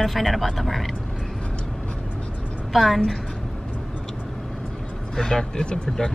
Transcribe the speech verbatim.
to find out about the apartment. Fun. Product. It's a productive.